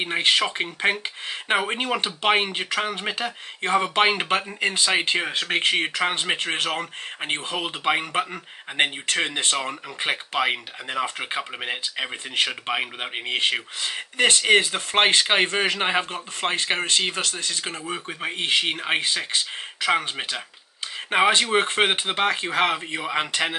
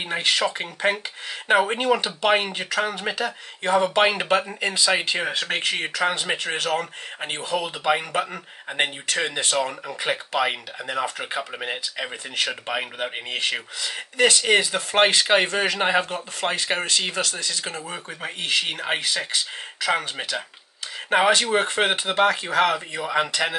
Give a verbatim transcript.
nice shocking pink. Now when you want to bind your transmitter, you have a bind button inside here, so make sure your transmitter is on and you hold the bind button and then you turn this on and click bind, and then after a couple of minutes everything should bind without any issue. This is the FlySky version. I have got the FlySky receiver, so this is going to work with my eSheen i six transmitter. Now as you work further to the back, you have your antenna